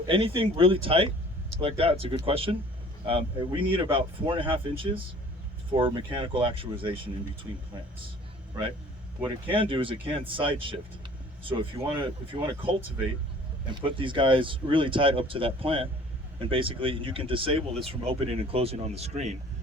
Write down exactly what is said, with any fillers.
Anything really tight like that, it's a good question. Um, we need about four and a half inches for mechanical actualization in between plants, right? What it can do is it can side shift. So if you want to, if you want to cultivate and put these guys really tight up to that plant, and basically you can disable this from opening and closing on the screen.